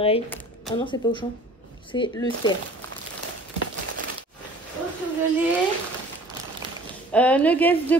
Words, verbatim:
Pareil. Ah non, c'est pas Auchan. C'est le C F. Ultraviolet. Euh, nuggets de